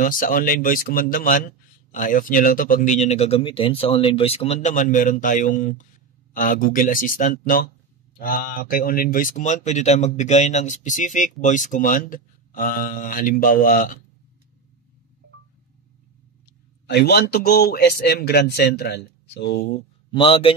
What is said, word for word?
Sa online voice command naman, uh, i-off nyo lang to pag hindi nyo nagagamitin. Sa online voice command naman, meron tayong uh, Google Assistant, no? Uh, kay online voice command, pwede tayo magbigay ng specific voice command. Uh, halimbawa, I want to go S M Grand Central. So, mga ganyan.